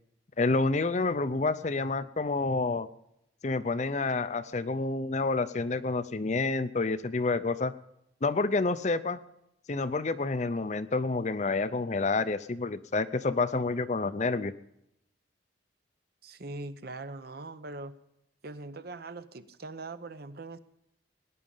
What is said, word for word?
Eh, lo único que me preocupa sería más como si me ponen a, a hacer como una evaluación de conocimiento y ese tipo de cosas. No porque no sepa, sino porque pues en el momento como que me vaya a congelar y así, porque tú sabes que eso pasa mucho con los nervios. Sí, claro, no, pero yo siento que ajá, los tips que han dado, por ejemplo, en